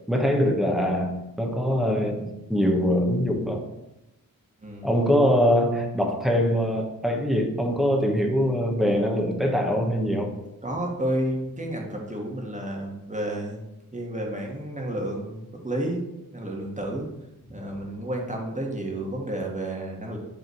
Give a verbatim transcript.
mới thấy được là à, nó có ờ, nhiều ờ, ứng dụng đó. Ừ. Ông có ờ, đọc thêm ờ, ấy cái gì, ông có tìm hiểu ờ, về năng lượng tái tạo hay gì không? Có, tôi cái ngành phạm trù của mình là về thiên về mảng năng lượng vật lý, năng lượng lượng tử. Ờ, mình quan tâm tới nhiều vấn đề về năng lượng